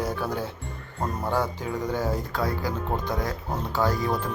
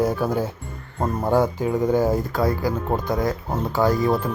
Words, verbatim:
ಯಾಕಂದರೆ ಒಂದು ಮರ ಹತ್ತಿ ಇಳಿದ್ರೆ ಐದು ಕಾಯಿಯನ್ನು ಕೊಡ್ತಾರೆ. ಒಂದು ಕಾಯಿಗೆ ಇವತ್ತಿನ